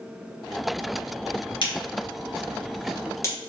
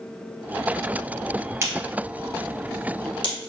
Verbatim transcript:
(no speech)